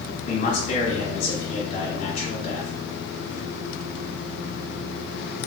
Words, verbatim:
We must bury him as if he had died a natural death.